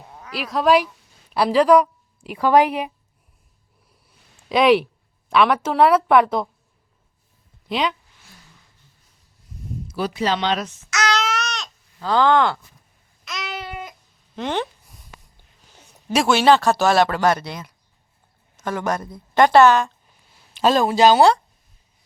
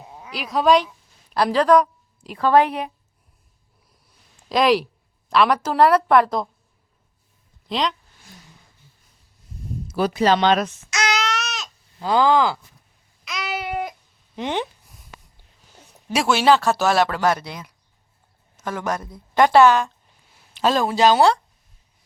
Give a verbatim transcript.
ઈ ખવાય આમ જો તો ઈ ખવાય છે એ આમાં તું ના નથી પાડતો હે ગોથલા મારસ હા હમ દેખો ઈ ના ખાતો હાલ આપણે બહાર જઈએ હાલો બહાર જઈએ ટાટા હાલો હું જાઉં હો